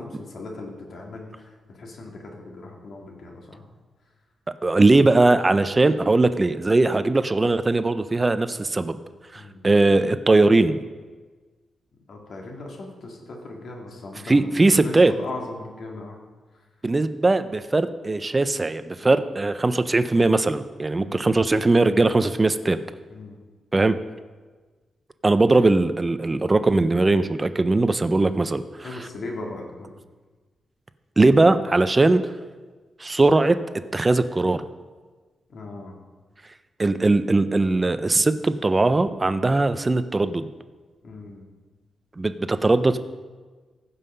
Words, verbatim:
المسلسلات اللي بتتعمل بتحس ان دكاتره الجراحه كلهم رجاله، صح؟ ليه بقى؟ علشان هقول لك ليه، زي هجيب لك شغلانه تانية برضو فيها نفس السبب. آه الطيارين. الطيارين لا، شفت ستات رجاله بس عامة في في بنسبة ستات، أعظم رجاله. بنسبه بفرق شاسع، يعني بفرق آه، خمسة وتسعين في المية مثلا، يعني ممكن خمسة وتسعين في المية رجاله خمسة في المية ستات. مم. فاهم؟ انا بضرب ال ال ال- الرقم من دماغي، مش متاكد منه، بس انا بقول لك مثلا. لا بس ليه بقى بعد كده؟ ليه بقى؟ علشان سرعه اتخاذ القرار. اه. ال ال ال ال الست بطبعها عندها سن التردد، مم. بت- بتتردد